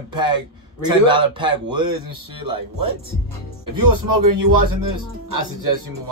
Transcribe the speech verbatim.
pack, ten dollar pack woods and shit. Like, what? If you a smoker and you watching this, I suggest you move on.